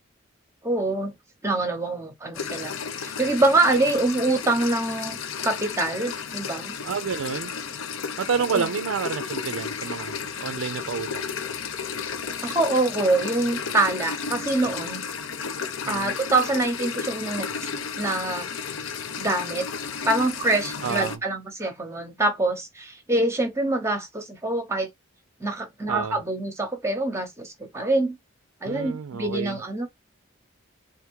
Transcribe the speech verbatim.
Oo, wala nga namang ano sila. Yung iba nga ano, eh, umuutang ng kapital, 'di ba? Ah, gano'n? Matanong ko lang, may mga karanasan ka diyan sa mga online na pautang? Ako, oo, yung Tala. Kasi noon, ah, two thousand nineteen ko siya unang na gamit. Parang fresh grad Oo. pa lang kasi ako nun. Tapos, eh, siyempre magastos ako kahit naka Oo. nakaka-bonus ako pero gastos ko pa rin. Ayan, Hmm, bili ng okey. ano